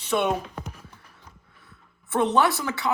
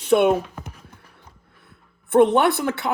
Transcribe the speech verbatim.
So, for less than the cost